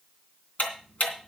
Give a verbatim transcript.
(no speech)